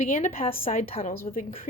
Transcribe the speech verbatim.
began to pass side tunnels with increased